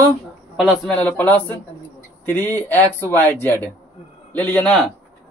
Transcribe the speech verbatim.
Plus में ले लो plus three x Y Z ले लिया ना।